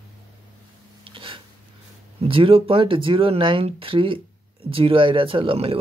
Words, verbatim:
zero point zero nine three zero आइरहेछ ल मैले